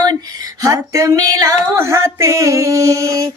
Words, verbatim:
হাত মেলাও হাতে